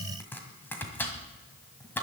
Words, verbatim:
(no speech)